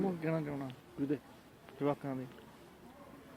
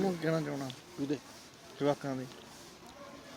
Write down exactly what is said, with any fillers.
ਕਹਿਣਾ ਚਾਹੁੰਦਾ ਇਹਦੇ ਜਵਾਕਾਂ ਦੇ